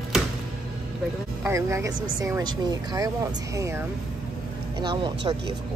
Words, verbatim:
All right, we gotta get some sandwich meat. Kaya wants ham, and I want turkey, of